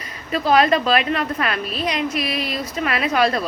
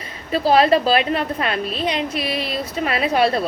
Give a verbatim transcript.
took all the burden of the family, and she used to manage all the work.